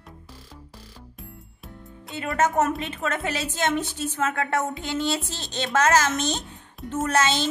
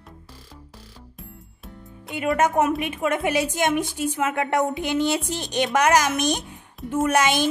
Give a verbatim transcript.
এই rota complete করে ফেলেছি, আমি স্টিচ মার্কারটা উঠিয়ে নিয়েছি। এবার আমি দু লাইন